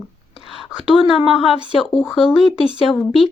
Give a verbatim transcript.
Хто намагався ухилитися вбік,